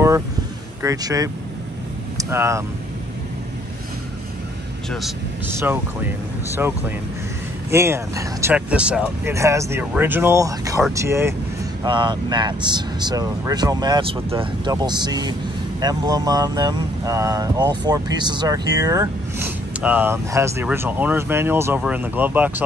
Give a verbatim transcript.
Great shape. Um, just so clean, so clean. And check this out. It has the original Cartier uh, mats. So original mats with the double C emblem on them. Uh, all four pieces are here. Um, has the original owner's manuals over in the glove box